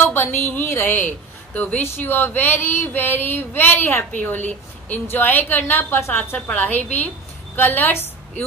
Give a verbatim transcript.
बनी ही रहे। तो wish you a very very very happy Holi. Enjoy करना पर साथ साथ पढ़ाई भी। कलर्स